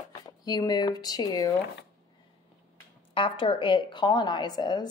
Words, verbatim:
you move to, after it colonizes,